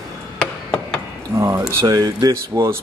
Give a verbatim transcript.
Alright, so this was